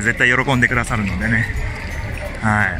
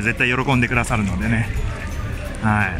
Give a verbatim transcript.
絶対喜んでくださるのでね。はい。